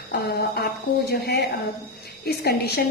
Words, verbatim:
आपको जो है इस कंडीशन